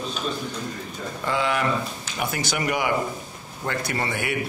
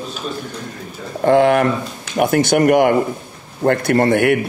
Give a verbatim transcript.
Um, I think some guy whacked him on the head.